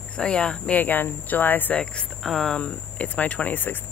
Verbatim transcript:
So yeah, me again, July sixth. Um, it's my twenty-sixth